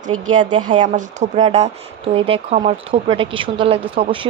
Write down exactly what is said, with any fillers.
গিয়া দেখাই আমার থোবরাটা। তো এই দেখো আমার থোবরাটা কি সুন্দর লাগতেছে, অবশ্যই